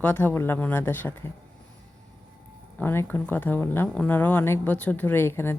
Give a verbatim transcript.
কথা বললাম ওনাদের সাথে, অনেকক্ষণ কথা বললাম। ওনারাও অনেক বছর ধরে এখানে